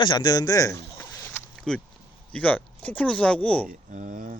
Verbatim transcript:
안 되는데 음. 그 이가 콩쿠르스하고 예. 어.